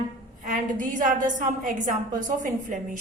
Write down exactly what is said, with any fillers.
and these are the some examples of inflammation.